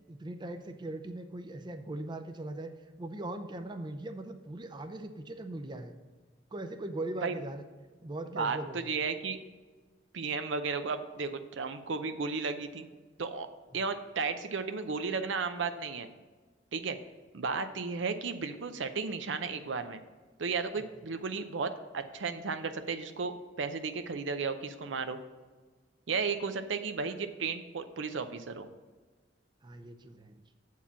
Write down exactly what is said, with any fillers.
इतनी tight security में कोई ऐसे गोली मार के चला जाए, वो भी ऑन कैमरा, मीडिया मतलब पूरे आगे से पीछे तक मीडिया है, कोई ऐसे कोई गोली मार के जा रहा है, बहुत बात तो ये है कि पीएम वगैरह को, अब देखो ट्रम्प को भी गोली लगी थी, तो ये टाइट सिक्योरिटी में गोली लगना आम बात नहीं है, ठीक है। बात यह है कि बिल्कुल सटीक निशाना एक बार में, तो या तो कोई बिल्कुल ही बहुत अच्छा इंसान कर सकता है जिसको पैसे देके खरीदा गया हो कि इसको मारो, या एक हो सकता है कि भाई ये ट्रेंड पुलिस ऑफिसर हो। हाँ ये चीज है।